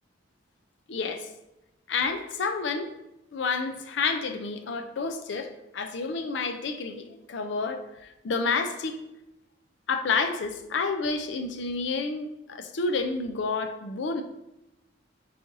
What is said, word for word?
Yes, and someone once handed me a toaster, assuming my degree covered domestic appliances. I wish engineering student got boon.